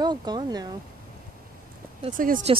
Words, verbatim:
They're all gone now. Looks like it's just